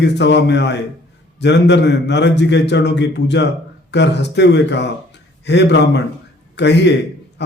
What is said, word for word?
की सभा में आए। जलंधर ने नारद जी के चरणों की पूजा कर हंसते हुए कहा, हे ब्राह्मण, कहिए